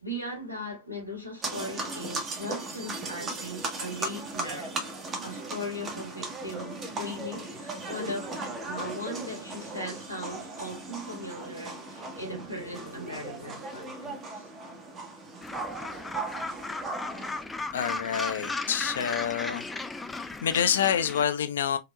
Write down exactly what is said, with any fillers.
Beyond that, Medusa's story is not constantly a linear a story of a victim fleeing to the but one that presents sounds often familiar in a current America. Alright, so Medusa is widely known